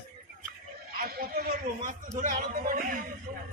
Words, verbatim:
আর কত করবো মাছ তো ধরে আড়াতে পারি।